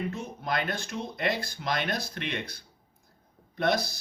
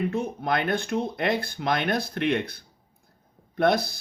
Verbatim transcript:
into minus two x minus three x plus